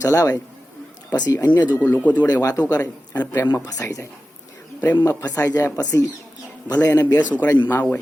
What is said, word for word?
ચલાવે પછી અન્ય લોકો જોડે વાતો કરે અને પ્રેમમાં ફસાઈ જાય. પ્રેમમાં ફસાઈ જાય પછી ભલે એને બે છોકરાની મા હોય